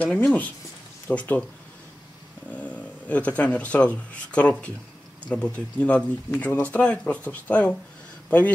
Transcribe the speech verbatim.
Минус то, что э, эта камера сразу с коробки работает. Не надо ничего настраивать, просто вставил, повесил.